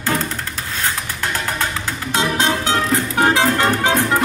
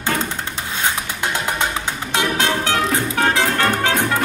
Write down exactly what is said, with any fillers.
(no speech)